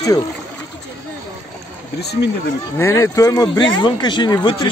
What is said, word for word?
Брис ми не да ми. Не, не, той има бриз вънка, ще ни вътре.